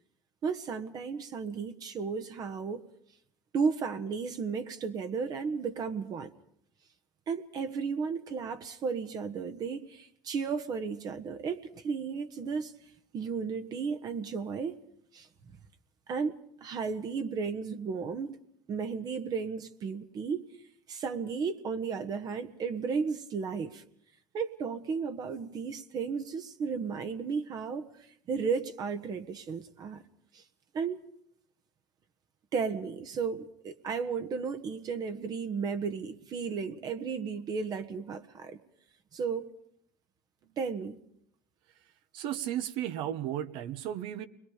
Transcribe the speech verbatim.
Well, sometimes Sangeet shows how two families mix together and become one. And everyone claps for each other, they cheer for each other. It creates this unity and joy. And Haldi brings warmth, Mehndi brings beauty, Sangeet, on the other hand, it brings life. And talking about these things just remind me how rich our traditions are. And tell me, so I want to know each and every memory, feeling, every detail that you have had. So tell me. So since we have more time, so we will